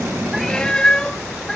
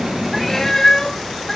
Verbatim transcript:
(no speech)